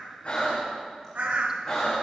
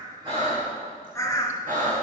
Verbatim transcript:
(no speech)